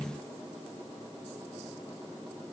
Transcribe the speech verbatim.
(no speech)